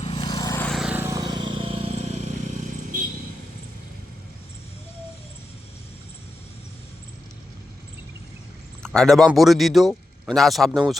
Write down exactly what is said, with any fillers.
આ ડબ્બામાં પૂરી દીધો અને આ સાપને હું